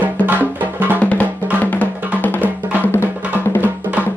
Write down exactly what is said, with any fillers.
(no speech)